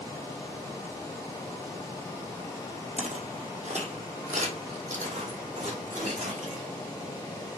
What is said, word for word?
(no speech)